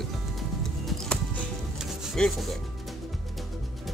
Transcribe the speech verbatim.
Beautiful day.